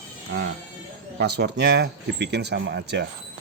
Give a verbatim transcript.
Nah, passwordnya dibikin sama aja.